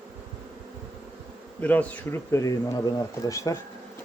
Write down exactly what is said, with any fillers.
Biraz şurup vereyim ona ben arkadaşlar.